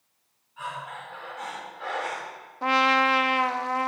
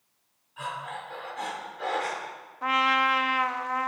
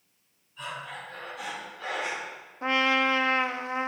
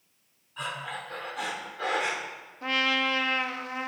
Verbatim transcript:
(no speech)